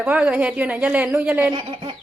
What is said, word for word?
ก็เฮ็ดอยู่น่ะอย่าเล่นลูกอย่าเล่น